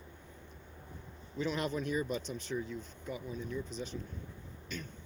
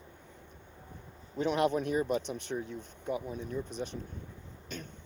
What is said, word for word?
We don't have one here, but I'm sure you've got one in your possession.